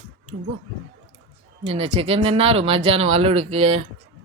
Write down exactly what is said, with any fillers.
నిన్న చికెన్ తిన్నారు మధ్యాహ్నం అల్లుడికి.